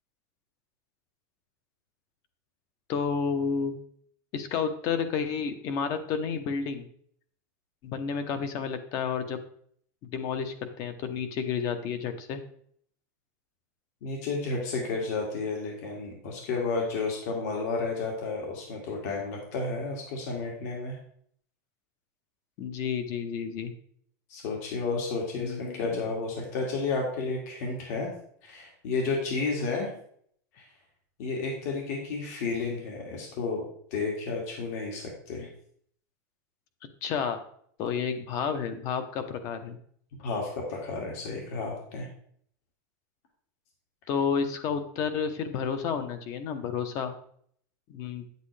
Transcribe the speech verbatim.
तो इसका उत्तर कहीं इमारत तो नहीं, बिल्डिंग। बनने में काफी समय लगता है और जब डिमोलिश करते हैं तो नीचे गिर जाती है झट से। नीचे झट से गिर जाती है, लेकिन उसके बाद जो उसका मलबा रह जाता है उसमें तो टाइम लगता है उसको समेटने में। जी जी जी जी। सोचिए और सोचिए इसका क्या जवाब हो सकता है। चलिए आपके लिए एक हिंट है। ये जो चीज़ है, ये एक तरीके की फीलिंग है, इसको देख या छू नहीं सकते। अच्छा, तो ये एक भाव है, भाव का प्रकार है। भाव का प्रकार है, सही कहा आपने। तो इसका उत्तर फिर भरोसा होना चाहिए ना, भरोसा। हम्म,